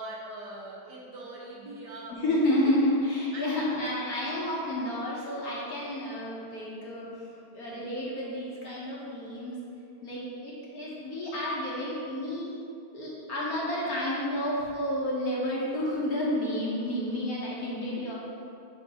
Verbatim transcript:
और अ, इंदौरी भिया बोलते हैं। Yeah, I, I am of Indore, so I can uh, like uh, uh, relate with these kind of memes. Like it is, we are giving me l- another kind of uh, level to the name naming and identity of